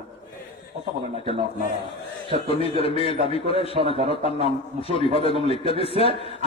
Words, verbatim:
কথা বলেন না কেন আপনারা? সে তো নিজের মেয়ে দাবি করে সরকার তার নাম শরীফা বেগম লিখতে দিচ্ছে।